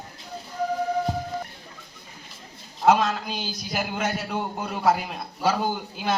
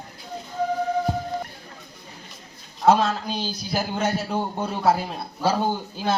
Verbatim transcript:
Ama anak ni si Sari Buraya do bodo parima. Garhu ima